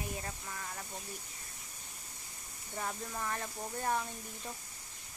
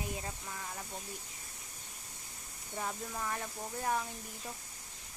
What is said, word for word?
Mahirap mga kalapogi. Grabe mga kalapogi hangin dito.